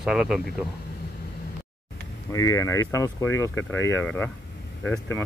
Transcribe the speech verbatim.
Sala tantito. Muy bien, ahí están los códigos que traía, ¿verdad? Este más